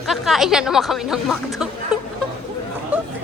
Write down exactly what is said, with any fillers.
Kakain na naman kami ng McDo.